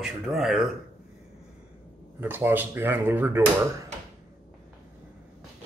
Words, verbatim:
washer dryer in the closet behind the louver door.